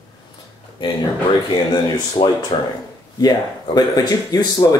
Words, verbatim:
And you're braking and then you slight turning. Yeah, okay. but but you you slow it